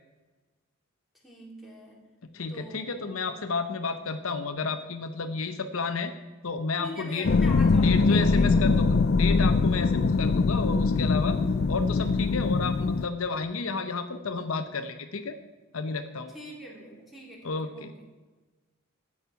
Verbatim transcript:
ठीक है। ठीक है, तो ठीक है, तो मैं आपसे बाद में बात करता हूँ। अगर आपकी मतलब यही सब प्लान है तो मैं ठीक आपको है, मैं डेट मैं आ डेट जो जाऊंगी। एसएमएस कर दूंगा, डेट आपको मैं एसएमएस कर दूंगा। और उसके अलावा और तो सब ठीक है। और आप मतलब जब आएंगे यहाँ यहाँ पर तब हम बात कर लेंगे, ठीक है। अभी रखता हूँ। ठीक है भैया, ठीक है, ठीक है, ओके। ओके।